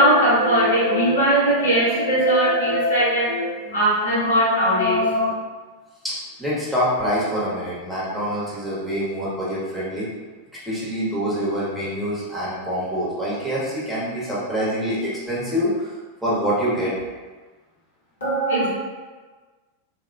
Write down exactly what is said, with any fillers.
So comforting. Meanwhile, the careless resort feels like an afterthought nowadays. Let's talk price for a minute. McDonald's is a way more budget friendly, especially those river menus and combos, while K F C can be surprisingly expensive for what you get.